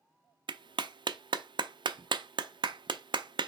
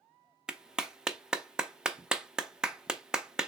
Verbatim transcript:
(no speech)